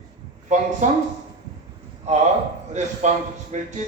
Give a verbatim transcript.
Functions or responsibilities